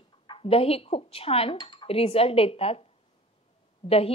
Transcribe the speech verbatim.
दही खूप छान रिझल्ट देतात. दही